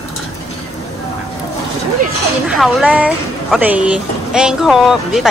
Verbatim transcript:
然後咧，我哋 encore 唔知第